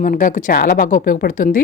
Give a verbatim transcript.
మునగాకు చాలా బాగా ఉపయోగపడుతుంది.